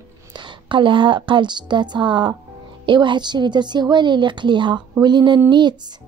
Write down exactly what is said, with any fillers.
قالها قالت جداتها ايوا هادشي اللي درتي هو اللي يليق ليها ولينا النيت